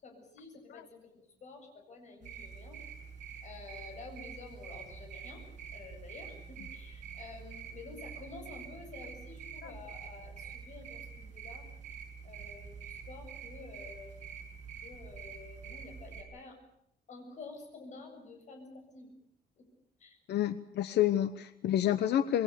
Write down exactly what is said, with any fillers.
comme si ça fait pas dix ans que je fais du sport, je sais pas quoi, naïf, rien. Euh, là où les hommes, on leur dit jamais rien, euh, d'ailleurs. euh, mais donc ça commence un peu, ça aussi, je trouve, à, à s'ouvrir dans ce niveau-là euh, du sport que, euh, que euh, non, il n'y a, a pas un corps standard de femme sportive. Mmh, absolument. Mais j'ai l'impression que